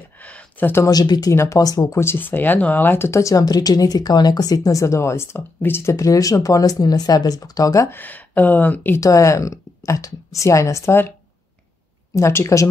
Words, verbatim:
Sad to može biti i na poslu, u kući, svejedno, ali eto, to će vam pričiniti kao neko sitno zadovoljstvo. Bićete prilično ponosni na sebe zbog toga um, i to je, eto, sjajna stvar. Znači, kažem,